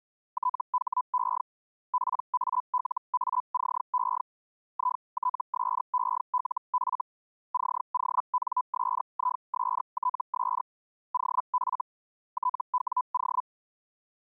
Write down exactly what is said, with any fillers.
(no speech)